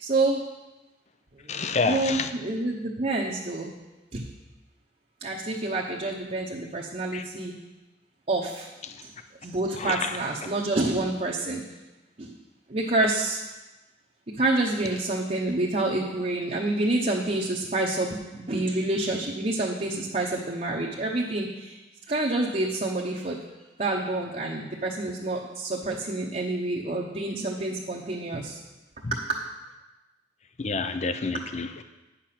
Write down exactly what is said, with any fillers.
So, Yeah. well, it it depends though. I still feel like it just depends on the personality of both partners, not just one person. Because you can't just be in something without agreeing. I mean, you need some things to spice up the relationship. You need some things to spice up the marriage. Everything. You can't just date somebody for that long and the person is not supporting in any way or doing something spontaneous. Yeah, definitely.